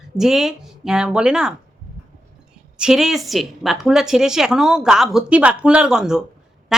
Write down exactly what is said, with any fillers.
যে বলে না ছেড়ে এসছে, বাতকুল্লা ছেড়ে এসে এখনও গা ভর্তি বাতকুল্লার গন্ধ,